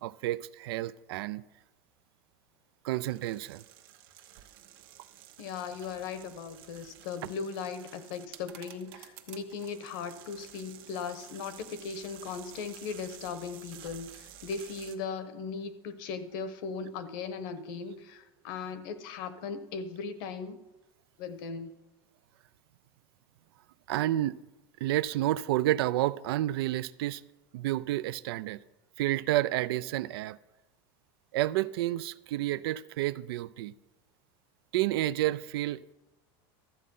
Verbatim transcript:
affects health and consultation. Yeah, you are right about this. The blue light affects the brain, making it hard to sleep, plus notification constantly disturbing people. They feel the need to check their phone again and again, and it's happened every time with them. And let's not forget about unrealistic beauty standard, filter addition app. Everything's created fake beauty. Teenagers feel